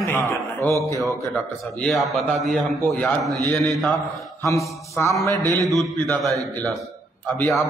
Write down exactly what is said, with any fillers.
नहीं करना है। ओके ओके डॉक्टर साहब, ये आप बता दिए, हमको याद ये नहीं था। हम शाम में डेली दूध पीता था एक गिलास, अभी आप